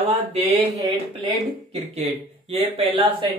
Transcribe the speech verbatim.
they had played cricket। ये पहला